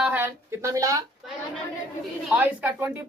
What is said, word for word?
है, कितना मिला और इसका ट्वेंटी